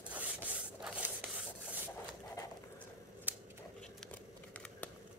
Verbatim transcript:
(no speech)